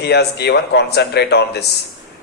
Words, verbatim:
He has given concentrate on this.